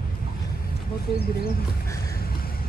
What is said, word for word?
बहुत तेज गिरेगा।